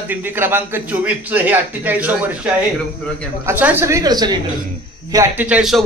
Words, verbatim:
दिंडी क्रमांक चोवीस हे अठ्ठेचाळीस वर्ष आहे. अच्छा, सगळीकडे सगळीकडे हे अठ्ठेचाळीस